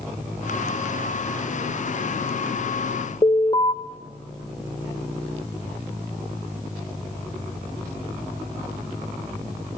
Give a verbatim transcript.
(no speech)